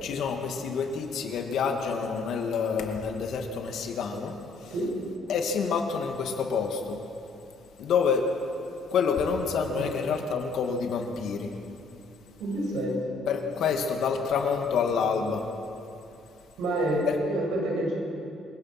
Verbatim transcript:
Ci sono questi due tizi che viaggiano nel, nel deserto messicano e si imbattono in questo posto, dove quello che non sanno è che in realtà è un covo di vampiri. Per questo, dal tramonto all'alba. Ma è... Per...